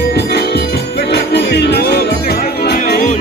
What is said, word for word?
(no speech)